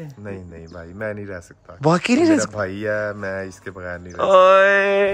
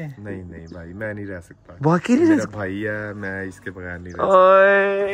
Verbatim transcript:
नहीं नहीं भाई मैं नहीं रह सकता, वाकई नहीं रह सकता भाई, है मैं इसके बगैर नहीं रह सकता।